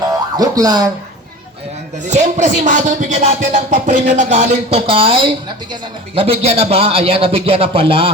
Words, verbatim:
Joke lang. Siyempre si Mother, bigyan natin ng pa-premium na galing to kay... Nabigyan na, nabigyan. Nabigyan na ba? Ayan, nabigyan na pala.